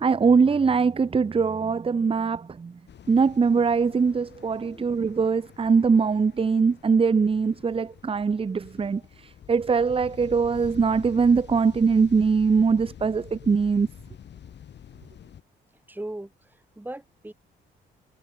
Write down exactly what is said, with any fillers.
I only like to draw the map, not memorizing those forty-two rivers and the mountains, and their names were like kindly different. It felt like it was not even the continent name or the specific names. True, but